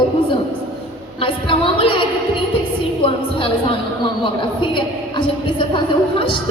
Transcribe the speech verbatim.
poucos anos. Mas para uma mulher de trinta e cinco anos realizar uma mamografia, a gente precisa fazer um rastreio.